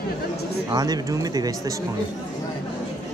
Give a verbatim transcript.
Ah, ne, du mit der Geist, das kommt.